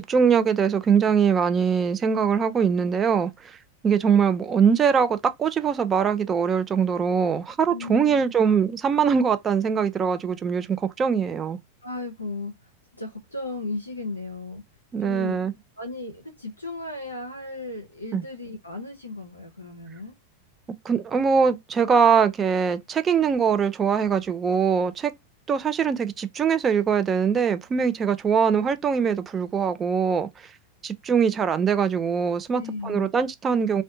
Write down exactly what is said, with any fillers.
집중력에 대해서 굉장히 많이 생각을 하고 있는데요. 이게 정말 뭐 언제라고 딱 꼬집어서 말하기도 어려울 정도로 하루 종일 좀 산만한 것 같다는 생각이 들어 가지고 좀 요즘 걱정이에요. 아이고 진짜 걱정이시겠네요. 이 네. 아니 집중해야 할 음. 일들이 많으신 건가요 그러면은? 어 근 어 뭐 제가 이렇게 책 읽는 거를 좋아해 가지고 책도 사실은 되게 집중해서 읽어야 되는데 분명히 제가 좋아하는 활동임에도 불구하고 집중이 잘 안 돼 가지고 네. 스마트폰으로 딴짓하는 경우가